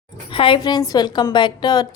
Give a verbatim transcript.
hi friends, welcome back to our